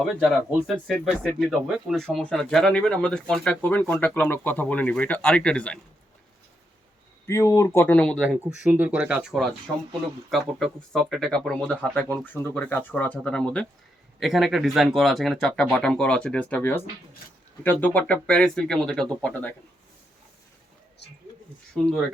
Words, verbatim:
হবে যারা wholesale set by set নিতে হবে কোনো সমস্যা না, যারা নেবেন আমাদের কন্ট্যাক্ট করবেন, কন্ট্যাক্ট করলে আমরা কথা বলে নিব। এটা আরেকটা ডিজাইন পিওর কটনের মধ্যে দেখেন খুব সুন্দর করে কাজ করা আছে, সম্পূর্ণ কাপড়টা খুব সফট একটা কাপড়ের মধ্যে, হাতায় খুব সুন্দর করে কাজ করা আছে হাতার মধ্যে। এখানে একটা ডিজাইন করা আছে, এখানে চারটা বাটাম করা আছে ড্রেসটা বিয়াস। এটা দোপাট্টা প্যারিস সিল্কের মধ্যে, এটা দোপাট্টা দেখেন সুন্দর।